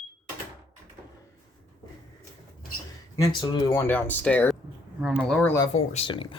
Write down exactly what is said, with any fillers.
Next, we'll do one downstairs. We're on the lower level. We're sitting